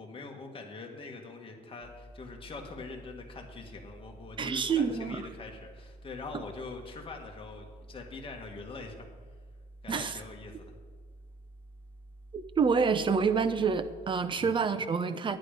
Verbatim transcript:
我没有，我感觉那个东西它就是需要特别认真的看剧情，我我就很轻易的开始，对，然后我就吃饭的时候在 B 站上云了一下，感觉挺有意思的。我也是，我一般就是嗯、呃吃饭的时候会看